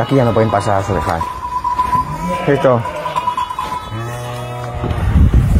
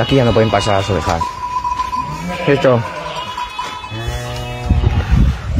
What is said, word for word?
Aquí ya no pueden pasar a su dejar. Listo.